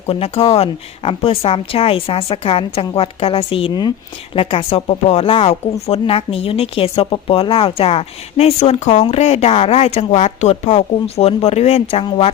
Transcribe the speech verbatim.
กลนครอำเภอสามชัยสารสขันจังหวัดกาฬสินธุ์และกาสปป.ลาวกลุ่มฝนหนักนี้อยู่ในเขตสปป.ลาวจ้าในส่วนของเรดาร์รายจังหวัดตรวจพอกลุ่มฝนบริเวณจังหวัด